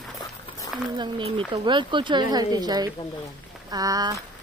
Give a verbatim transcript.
Ano lang name ito? World Cultural yan, Heritage, yan, yan. Right? Ah,